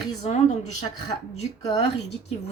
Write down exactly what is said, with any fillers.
prison, donc du chakra du corps. Il dit qu'il vous